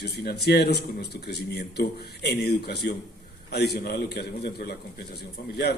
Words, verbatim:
financieros, con nuestro crecimiento en educación, adicional a lo que hacemos dentro de la compensación familiar.